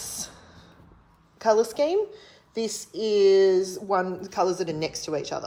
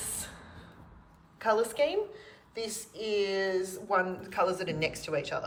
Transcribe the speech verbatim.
colour scheme. This is one, the colours that are next to each other.